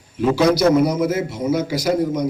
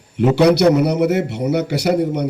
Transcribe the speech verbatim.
लोकांच्या मनामध्ये भावना कशा निर्माण